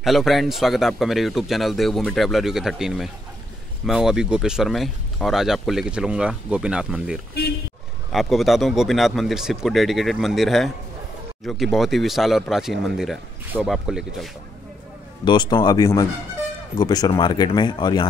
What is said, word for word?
Hello friends, स्वागत है आपका मेरे YouTube channel Devbhoomi traveller you के थर्टीन में। मैं हूँ अभी गोपेश्वर में और आज आपको लेके चलूँगा गोपीनाथ मंदिर। आपको बता दूँ, गोपीनाथ मंदिर शिव को डेडिकेटेड मंदिर है जो कि बहुत ही विशाल और प्राचीन मंदिर है। तो अब आपको लेके चलता हूँ। दोस्तों, अभी हूँ मैं गोपेश्वर मार्केट में और यहाँ